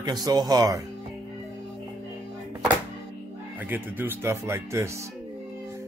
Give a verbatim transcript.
working so hard, I get to do stuff like this.